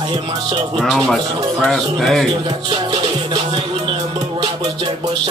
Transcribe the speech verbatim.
I don't like the fast pay.